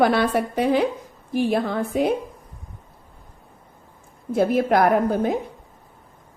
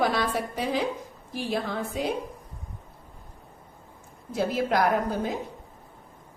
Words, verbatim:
बना सकते हैं कि यहां से जब ये प्रारंभ में